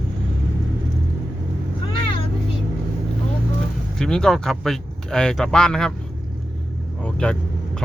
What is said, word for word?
ข้างหน้าเหรอพี่ฟิล์มคลิปนี้ก็ขับไปไอ้กลับบ้านนะครับออกจาก